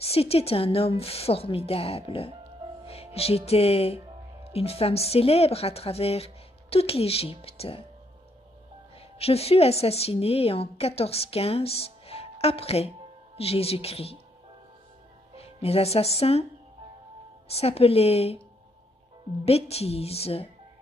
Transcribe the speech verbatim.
C'était un homme formidable. J'étais une femme célèbre à travers toute l'Égypte. Je fus assassinée en quatorze quinze après Jésus-Christ. Mes assassins s'appelaient Bêtise